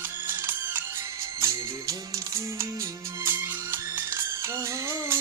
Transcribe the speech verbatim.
मेरे हंसी कहाँ